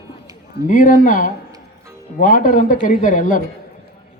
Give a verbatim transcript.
ನೀರನ್ನು ವಾಟರ್ ಅಂತ ಕರೀತಾರೆ ಎಲ್ಲರೂ.